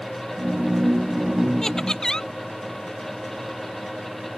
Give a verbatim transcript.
(no speech)